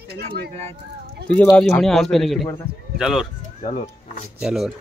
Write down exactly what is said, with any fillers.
तुझे बाप जी होने आज पहले के जालोर जालोर जालोर